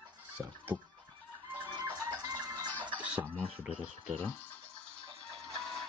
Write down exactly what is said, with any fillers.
satu sama saudara-saudara.